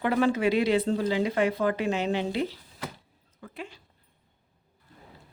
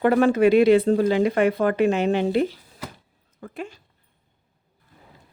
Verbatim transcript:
కూడా మనకి very reasonable అండి, ఫైవ్ ఫార్టీ నైన్ అండి. ఓకే.